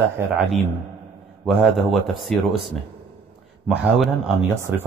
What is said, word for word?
ساحر عليم، وهذا هو تفسير اسمه، محاولا أن يصرف